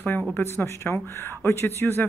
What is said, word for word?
swoją obecnością. Ojciec Józef